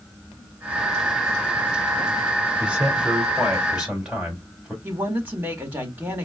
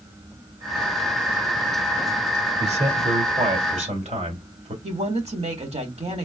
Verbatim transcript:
He sat very quiet for some time, for he wanted to make a gigantic